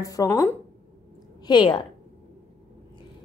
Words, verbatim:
from here.